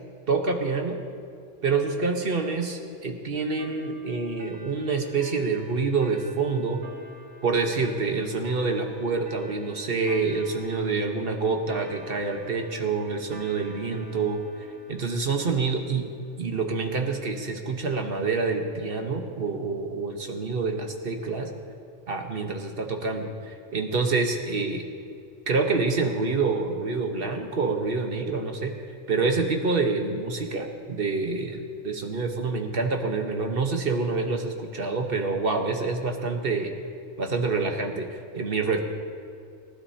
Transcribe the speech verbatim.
toca piano, pero sus canciones eh, tienen eh, una especie de ruido de fondo, por decirte, el sonido de la puerta abriéndose, el sonido de alguna gota que cae al techo, el sonido del viento. Entonces son sonidos, y, y lo que me encanta es que se escucha la madera del piano o, o el sonido de las teclas ah, mientras está tocando. Entonces, eh, creo que le dicen ruido, ruido blanco, ruido negro, no sé, pero ese tipo de música, de, de sonido de fondo, me encanta ponérmelo. No sé si alguna vez lo has escuchado, pero wow, es, es bastante, bastante relajante. En mi re-